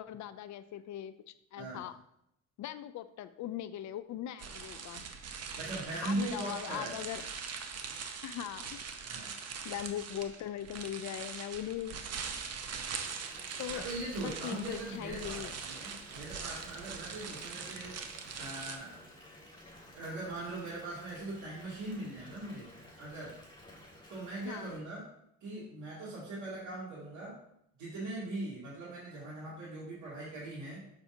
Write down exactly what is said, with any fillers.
पर दादा कैसे थे, कुछ ऐसा। बैम्बू कॉप्टर, उड़ने के लिए, उड़ना है आप बताओ आप अगर, हाँ बैम्बू कॉप्टर मेरे को मिल जाए मैं उड़ूँ तो बस मुझे अच्छा ही है। अगर मान लो मेरे पास में ऐसी कोई टाइम मशीन मिल जाए ना मुझे अगर, तो मैं क्या करूँगा कि मैं तो सबसे पहला काम करूँगा जितने भी मतलब मैंने जहाँ जहाँ पे जो भी पढ़ाई करी है